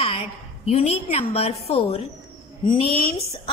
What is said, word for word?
at unit number four, names